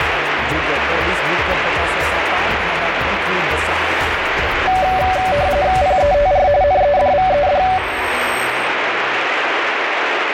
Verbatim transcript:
Juga polis buka peta siasatan terhadap menteri besar.